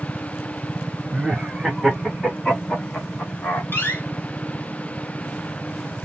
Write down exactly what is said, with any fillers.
(no speech)